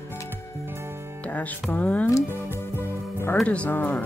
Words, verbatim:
Dash Fun Artisan.